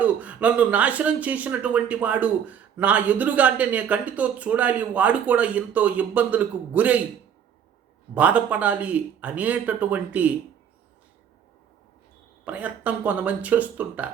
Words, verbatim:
నన్ను నాశనం చేసినటువంటి వాడు నా ఎదురుగా అంటే నేను కంటితో చూడాలి, వాడు కూడా ఎంతో ఇబ్బందులకు గురై బాధపడాలి అనేటటువంటి ప్రయత్నం కొంతమంది చేస్తుంటారు.